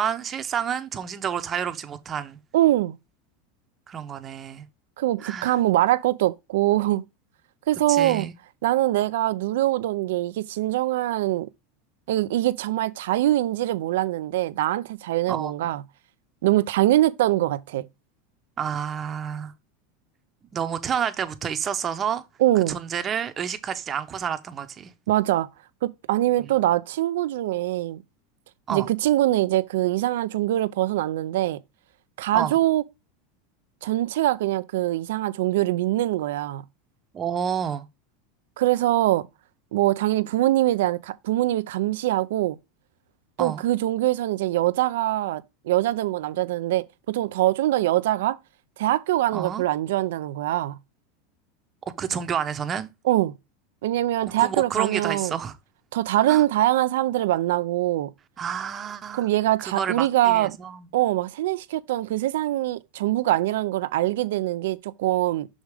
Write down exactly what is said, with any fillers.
실상은 정신적으로 자유롭지 못한 어. 그런 거네. 그 뭐 북한 뭐 말할 것도 없고. 그래서 그치. 나는 내가 누려오던 게 이게 진정한 이- 이게 정말 자유인지를 몰랐는데 나한테 자유는 어, 뭔가 너무 당연했던 것 같아. 아, 너무 태어날 때부터 있었어서 그 어, 존재를 의식하지 않고 살았던 거지. 맞아. 그- 아니면 또 음. 나 친구 중에 이제 그 어, 친구는 이제 그 이상한 종교를 벗어났는데 어, 가족 전체가 그냥 그 이상한 종교를 믿는 거야. 오, 그래서 뭐 당연히 부모님에 대한 가- 부모님이 감시하고 또 어, 그 종교에서는 이제 여자가 여자든 뭐 남자든데 보통 더 좀 더 여자가 대학교 가는 걸 어, 별로 안 좋아한다는 거야. 어, 그 종교 안에서는? 어. 왜냐면 어, 그, 뭐 대학교를 그런 게 다 있어. 가면 더 다른 다양한 사람들을 만나고 그럼 아, 얘가 자 그거를 막기 우리가 위해서. 어 막 세뇌시켰던 그 세상이 전부가 아니라는 걸 알게 되는 게 조금